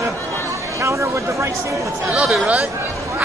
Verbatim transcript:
Counter with the right sequence. I love it, right?